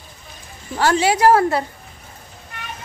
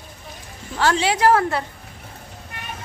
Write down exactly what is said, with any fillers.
ले जाओ अंदर।